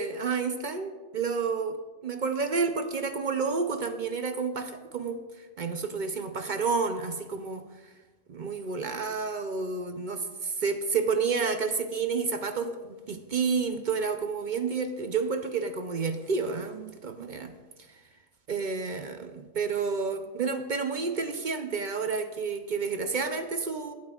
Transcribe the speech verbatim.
Einstein, lo, me acordé de él porque era como loco también, era como, paja, como ay, nosotros decimos pajarón, así como muy volado, no, se, se ponía calcetines y zapatos distintos, era como bien divertido. Yo encuentro que era como divertido, ¿eh? De todas maneras. Eh, pero, pero, pero muy inteligente, ahora que, que desgraciadamente su